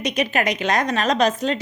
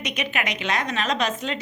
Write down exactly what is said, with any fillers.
ticket கிடைக்கல, அதனால் பஸ்ஸில்